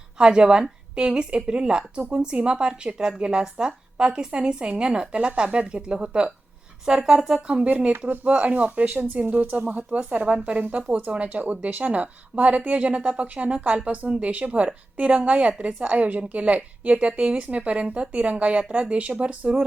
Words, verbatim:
हा जवान तेवीस एप्रिलला चुकून सीमापार क्षेत्रात गेला असता पाकिस्तानी सैन्यानं त्याला ताब्यात घेतलं होतं. सरकारचं खंबीर नेतृत्व आणि ऑपरेशन सिंधूचं महत्त्व सर्वांपर्यंत पोहोचवण्याच्या उद्देशानं भारतीय जनता पक्षानं कालपासून देशभर तिरंगा यात्रेचं आयोजन केलंय. येत्या तेवीस मे पर्यंत तिरंगा यात्रा देशभर सुरू